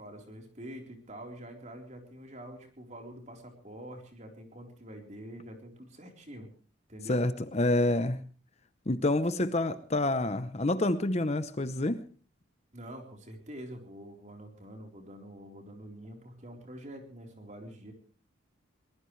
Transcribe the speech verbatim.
a seu respeito e tal, e já entraram, já tem já, tipo, o valor do passaporte, já tem quanto que vai ter, já tem tudo certinho, entendeu? Certo. É, então você tá, tá anotando tudinho, né? As coisas aí? Não, com certeza, eu vou, vou anotando, vou dando, vou dando linha, porque é um projeto, né? São vários dias.